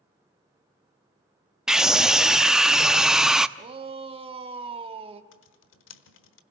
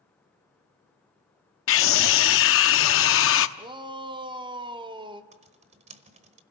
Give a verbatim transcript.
Oh!